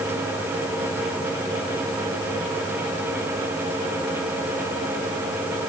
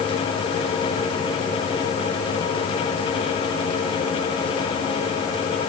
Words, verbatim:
(no speech)